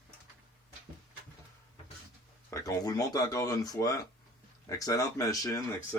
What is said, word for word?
Fait qu'on vous le montre encore une fois. Excellente machine, excellente.